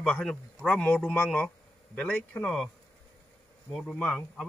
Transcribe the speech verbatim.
bahaya pra mau dumang no belai keno mau dumang